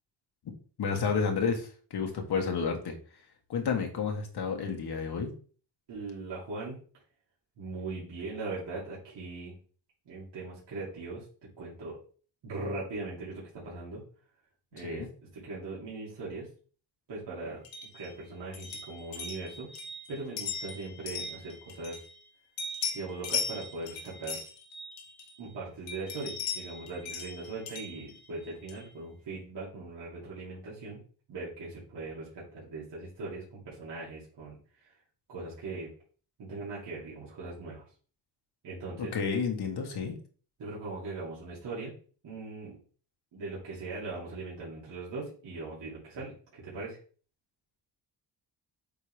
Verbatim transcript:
Buenas tardes, Andrés. Qué gusto poder saludarte. Cuéntame, ¿cómo has estado el día de hoy? La Juan, muy bien, la verdad, aquí en temas creativos, te cuento rápidamente qué es lo que está pasando. Eh, Sí. estoy creando mini historias, pues para crear personajes y como un universo, pero me gusta siempre hacer cosas, digamos, locas para poder rescatar partes de la historia, digamos, darle rienda suelta y después ya al final, con un feedback, con una retroalimentación, ver qué se puede rescatar de estas historias con personajes, con cosas que no tengan nada que ver, digamos, cosas nuevas. Ok, Entonces, entiendo, sí. yo propongo que hagamos una historia, mm, de lo que sea, la vamos alimentando entre los dos y vamos viendo qué sale. ¿Qué te parece?